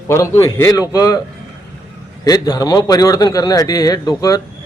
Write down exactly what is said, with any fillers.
परंतु हे लोक हे धर्म परिवर्तन करण्यासाठी हे डोकं